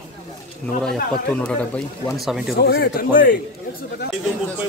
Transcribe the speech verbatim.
ನೂರ ಎಪ್ಪತ್ತು ನೂರ ಡెబ్బై ಒನ್ ಸೆವೆಂಟಿ ರುಪೀಸ್.